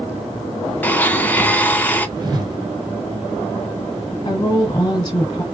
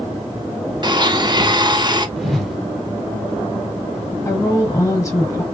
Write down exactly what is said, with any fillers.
I roll onto a